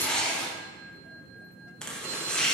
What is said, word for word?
(no speech)